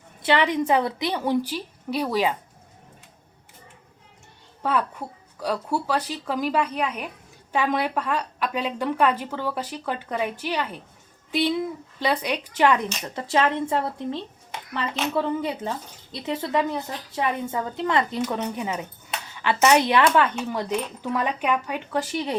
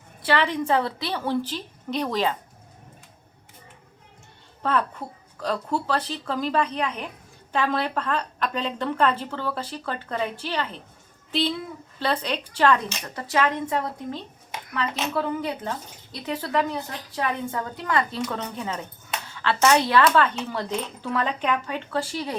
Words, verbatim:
चार इंचावरती उंची घेऊया. पहा खूप खूप अशी कमी बाही आहे, त्यामुळे पहा आपल्याला एकदम काळजीपूर्वक अशी कट करायची आहे. तीन प्लस एक चार इंच, तर चार इंचावरती मी मार्किंग करून घेतलं. इथे सुद्धा मी असं चार इंचावरती मार्किंग करून घेणार आहे. आता या बाहीमध्ये तुम्हाला कॅप हाईट कशी घ्यायची